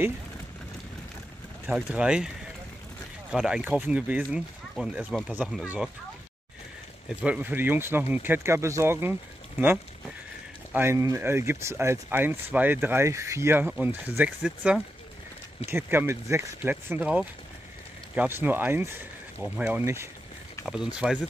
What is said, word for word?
Tag drei, gerade einkaufen gewesen und erstmal ein paar Sachen besorgt. Jetzt wollten wir für die Jungs noch einen Ketka besorgen. Ne? Ein äh, gibt es als eins, zwei, drei, vier und sechs Sitzer. Ein Ketka mit sechs Plätzen drauf. Gab es nur eins, brauchen wir ja auch nicht. Aber so ein Zweisitzer